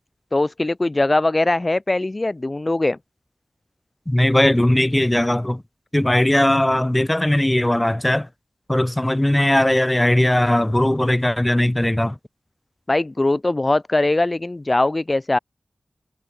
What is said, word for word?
तो उसके लिए कोई जगह वगैरह है पहली सी या ढूंढोगे? नहीं भाई, ढूंढने की जगह तो सिर्फ आइडिया देखा था मैंने, ये वाला अच्छा है। पर समझ में नहीं आ रहा यार, ये आइडिया ग्रो करेगा क्या नहीं करेगा। भाई ग्रो तो बहुत करेगा लेकिन जाओगे कैसे आप?